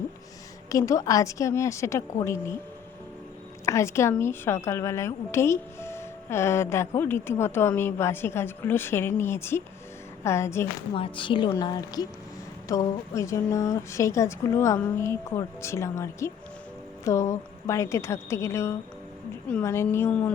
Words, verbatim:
কিন্তু আজকে আমি আর সেটা করিনি। আজকে আমি সকালবেলায় উঠেই দেখো রীতিমতো আমি বাসি কাজগুলো সেরে নিয়েছি, যেহেতু মা ছিল না আর কি, তো ওই জন্য সেই কাজগুলো আমি করছিলাম আর কি। তো বাড়িতে থাকতে গেলেও মানে নিয়ম